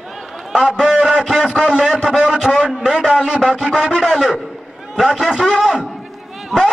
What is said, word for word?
अब राकेश को length ball छोड़ नहीं डालनी, बाकी कोई भी डाले। राकेश की बॉल